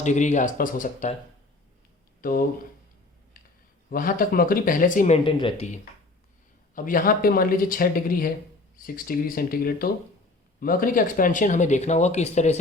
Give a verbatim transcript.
Degree के आसपास हो सकता है, तो वहाँ तक मरकरी पहले से ही मेंटेन रहती है। अब यहाँ पे मान लीजिए छः डिग्री है, सिक्स डिग्री सेंटीग्रेड, तो मरकरी का एक्सपेंशन हमें देखना होगा कि इस तरह से